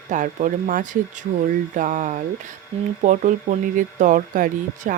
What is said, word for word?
তারপরে মাছের ঝোল, ডাল, পটল পনিরের তরকারি, চা